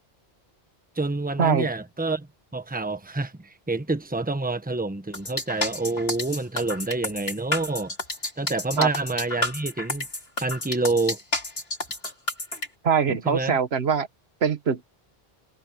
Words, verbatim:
จนวันนั้นเนี่ยใช่ก็พอข่าวออกมาเห็นตึกส ต งถล่มถึงเข้าใจว่าโอ้มันถล่มได้ยังไงเนาะตั้งแต่พม่าครับมายันนี่ถึงพันกิโลใช่เห็นเขาใช่ไหมแซวกันว่าเป็นตึก